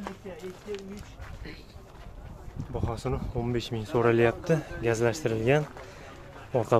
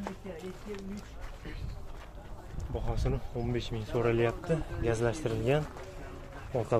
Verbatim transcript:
Bahosini o'n besh ming so'ralyapti. Gazlashtirilgan. Orqa